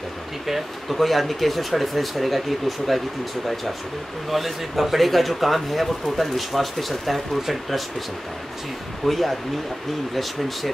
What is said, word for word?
ठीक है। तो कोई आदमी कैसे उसका डिफरेंस करेगा कि दो सौ का है कि तीन सौ का है, चार सौ का? नॉलेज कपड़े का जो काम है वो टोटल विश्वास पे चलता है, टोटल ट्रस्ट पे चलता है। कोई आदमी अपनी इन्वेस्टमेंट से